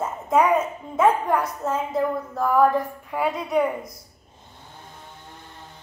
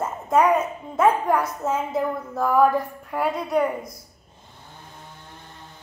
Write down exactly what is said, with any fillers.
That, in that grassland there were a lot of predators.